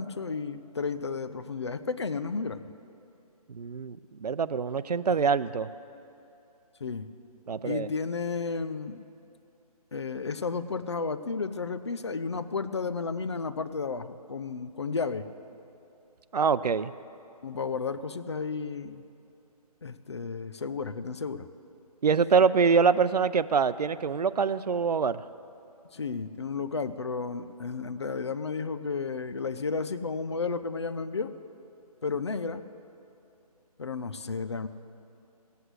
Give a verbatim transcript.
y treinta de profundidad. Es pequeño, no es muy grande. Mm, ¿verdad? Pero un ochenta de alto. Sí. Ah, y tiene eh, esas dos puertas abatibles, tres repisas y una puerta de melamina en la parte de abajo, con, con llave. Ah, ok. Como para guardar cositas ahí este, seguras, que estén seguras. ¿Y eso te lo pidió la persona que pa, tiene que un local en su hogar? Sí, tiene un local, pero en, en realidad me dijo que, que la hiciera así con un modelo que me ya me envió, pero negra, pero no sé,